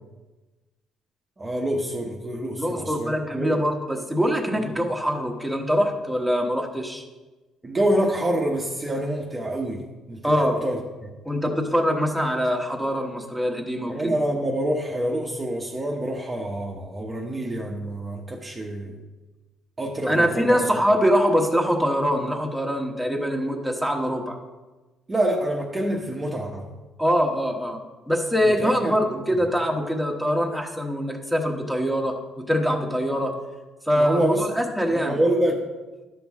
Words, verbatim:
اه الاقصر، الاقصر الاقصر واسوان. بلد جميله برضه، بس بيقول لك هناك الجو حر وكده، انت رحت ولا ما رحتش؟ الجو هناك حر بس يعني ممتع قوي، انت قاعد اه. بتقعد. وانت بتتفرج مثلا على الحضاره المصريه القديمه يعني انا وكده. لما بروح الاقصر واسوان بروح عبر النيل، يعني ما بركبش قطر ولا انا في باخد ناس صحابي بعربيه. راحوا، بس راحوا طيران، راحوا طيران تقريبا المده ساعه الا ربع. لا لا، انا بتكلم في المتعه. اه اه اه، بس جهاد برضه كده، بتركب. تعب وكده، الطيران احسن، وانك تسافر بطياره وترجع بطياره، ما هو فالموضوع بص، اسهل انا يعني. بقول لك